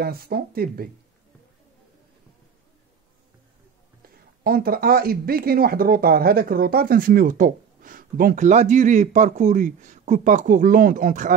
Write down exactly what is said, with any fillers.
l'instant T B. Entre A et B كاين واحد الروطار، هذاك الروطار تنسميوه طو. Donc la durée parcourue que parcourt l'onde entre